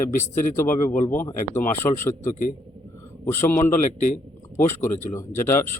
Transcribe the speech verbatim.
বিস্তারিতভাবে বলবো একদম আসল সত্য কি। উৎসব মণ্ডল একটি পোস্ট করেছিল যেটা